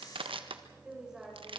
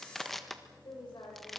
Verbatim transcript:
The result is